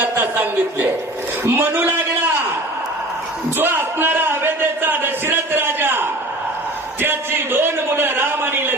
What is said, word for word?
सांगितले. म्हणू लागला जो असणारा अवेदेचा दशरथ राजा, त्याची दोन मुलं राम आणि